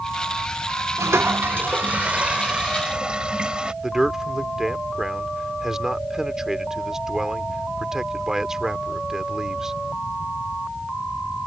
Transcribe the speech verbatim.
The dirt from the damp ground has not penetrated to this dwelling, protected by its wrapper of dead leaves.